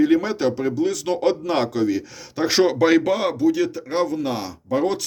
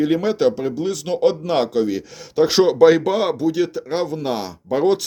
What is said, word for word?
мм приблизно однакові. Так що борьба буде равна. Бороться